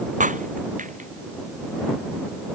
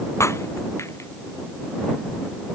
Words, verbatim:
(no speech)